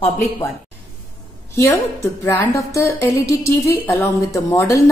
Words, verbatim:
oblique one. Here the brand of the L E D T V along with the model